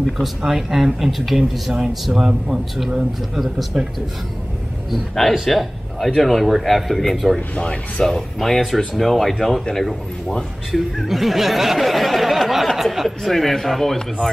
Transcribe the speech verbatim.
because I am into game design, so I want to learn the other perspective. Nice, yeah. I generally work after the game's already designed, so my answer is no, I don't, and I don't really want to. Same answer. I've always been hired.